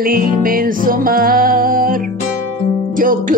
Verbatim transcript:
El inmenso mar, yo